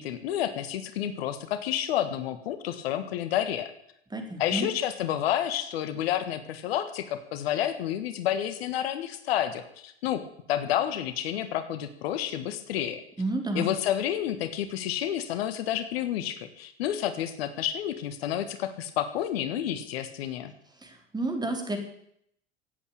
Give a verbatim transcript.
ну и относиться к ним просто как еще одному пункту в своем календаре. А Понятно. еще часто бывает, что регулярная профилактика позволяет выявить болезни на ранних стадиях. Ну, тогда уже лечение проходит проще и быстрее. Ну да. И вот со временем такие посещения становятся даже привычкой. Ну и, соответственно, отношение к ним становится как и спокойнее, ну и естественнее. Ну да, скорее